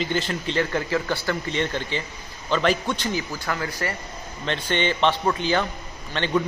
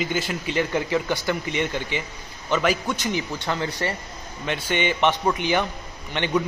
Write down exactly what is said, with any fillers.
immigration clear करके और custom clear करके, और भाई कुछ नहीं पूछा मेरे से मेरे से पासपोर्ट लिया, मैंने गुड